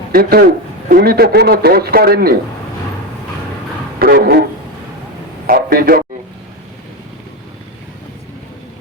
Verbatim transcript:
কিন্তু উনি তো কোনো দোষ করেননি। প্রভু আপনি যখন